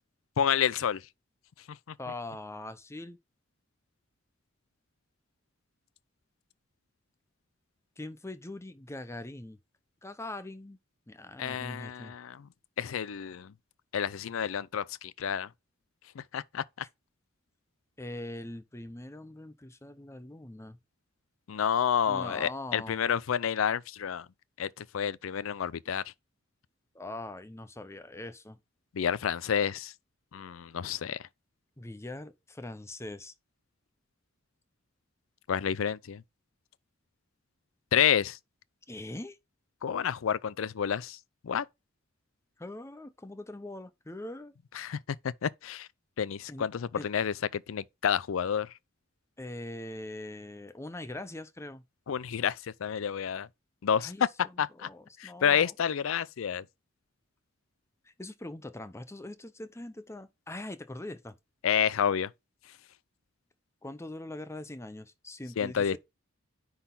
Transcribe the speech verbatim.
Póngale el sol. Fácil. ¿Quién fue Yuri Gagarin? Gagarin. Eh, es el, el asesino de León Trotsky, claro. El primer hombre en pisar la luna. No, no. El, el primero fue Neil Armstrong. Este fue el primero en orbitar. Ay, no sabía eso. Billar francés. Mm, no sé. Billar francés. ¿Cuál es la diferencia? Tres. ¿Qué? ¿Cómo van a jugar con tres bolas? ¿What? ¿Qué? ¿Cómo que tres bolas? ¿Qué? Tenis, ¿cuántas oportunidades de saque tiene cada jugador? Eh, una y gracias, creo. Una y gracias también le voy a dar. Dos. Ay, son dos. No. Pero ahí está el gracias. Eso es pregunta trampa. Esto, esto, esta gente está... Ay, te acordé de esta. Es obvio. ¿Cuánto duró la guerra de cien años? ciento diez.